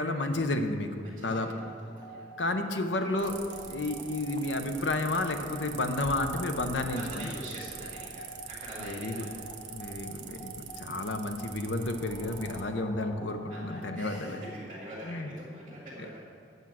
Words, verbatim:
చాలా మంచి జరిగింది మీకు దాదాపు. కానీ చివరిలో ఇది మీ అభిప్రాయమా లేకపోతే బంధమా అంటే మీరు బంధాన్ని ఎంచుకున్నారు. Very good very good very good చాలా మంచి విలువలతో పెరిగారు. మీరు అలాగే ఉండాలని కోరుకుంటున్నాను. ధన్యవాదాలు.